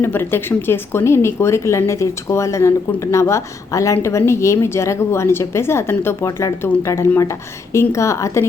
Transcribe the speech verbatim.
ప్రత్యక్షం చేసుకొని నీ కోరికలన్నీ తీర్చుకోవాలని అనుకుంటున్నావా, అలాంటివన్నీ ఏమి జరగవు అని చెప్పేసి అతనితో పోట్లాడుతూ ఉంటాడనమాట. ఇంకా అతని